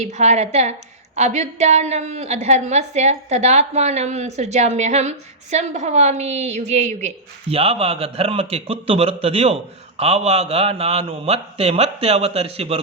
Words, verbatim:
भारत अभ्युत्थानम् अधर्मस्य तदात्मानं सृजाम्यहं ಸಂಭವಾಮಿ ಯುಗೆ ಯುಗೆ. ಯಾವಾಗ ಧರ್ಮಕ್ಕೆ ಕುತ್ತು ಬರುತ್ತದೆಯೋ ಆವಾಗ ನಾನು ಮತ್ತೆ ಮತ್ತೆ ಅವತರಿಸಿ ಬರುತ್ತೇನೆ.